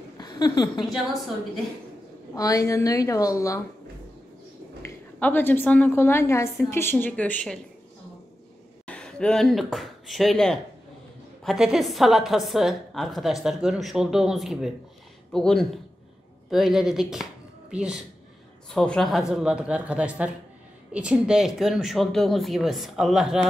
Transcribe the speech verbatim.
Bir cama sor bir de. Aynen öyle valla. Ablacığım sana kolay gelsin. Pişince görüşelim. Ve önlük şöyle patates salatası arkadaşlar, görmüş olduğunuz gibi. Bugün böyle dedik bir sofra hazırladık arkadaşlar. İçinde görmüş olduğunuz gibi Allah razı